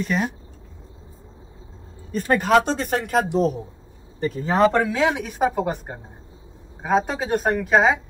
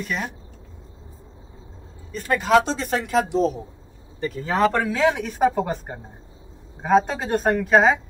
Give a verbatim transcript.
ठीक है, इसमें घातों की संख्या दो होगा। देखिए यहाँ पर मेन इस पर फोकस करना है, घातों की जो संख्या है